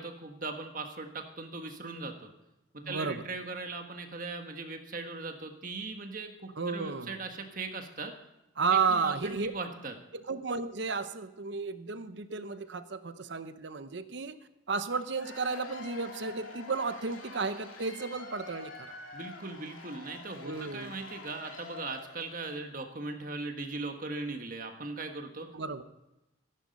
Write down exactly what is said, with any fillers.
होतं खूपदा आपण पासवर्ड टाकतो आणि तो विसरून जातो. मग त्याला बरोबर. रिट्राईव्ह करायला आपण एखाद्या म्हणजे वेबसाईटवर जातो. तीही म्हणजे खूप साऱ्या वेबसाईट हं. अशा फेक असतात, जे एकदम हां, हे हे ऑथेंटिक वाटतात. हे खूप म्हणजे असं तुम्ही एकदम डिटेलमध्ये खाचाखोचा सांगितलं म्हणजे, की पासवर्ड चेंज करायला पण जी वेबसाईट आहे, ती पण ऑथेंटिक आहे का त्याचं पण पडताळणी करा. बिलकुल, बिलकुल. नाहीतर होतं काय हं. माहिती आहे का? आता बघा आजकाल काय झालं डॉक्युमेंट ठेवायला डिजिलॉकरही निघले. आपण काय करतो बरोबर.